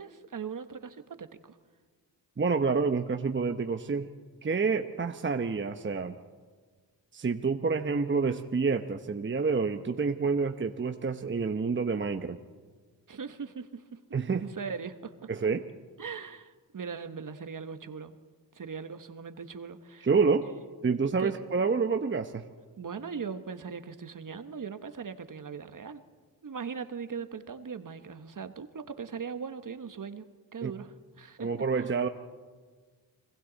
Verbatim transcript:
¿Algún otro caso hipotético? Bueno, claro, algún caso hipotético, sí. ¿Qué pasaría, o sea, si tú, por ejemplo, despiertas el día de hoy, tú te encuentras que tú estás en el mundo de Minecraft? ¿En serio? ¿Qué sé? Mira, en verdad sería algo chulo. Sería algo sumamente chulo. Chulo. Si tú sabes si Yo, puedes volver para tu casa. bueno, yo pensaría que estoy soñando. Yo no pensaría que estoy en la vida real. Imagínate de que despertar un día en Minecraft. O sea, tú lo que pensarías, bueno, estoy en un sueño. Qué duro. Vamos a aprovecharlo.